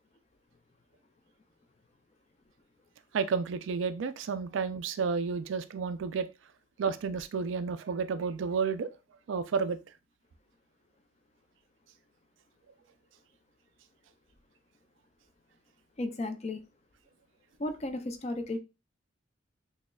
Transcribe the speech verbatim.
I completely get that. Sometimes uh, you just want to get lost in the story and uh, forget about the world uh, for a bit. Exactly. What kind of historical